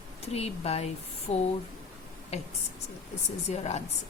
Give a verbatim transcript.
three by four x. So this is your answer.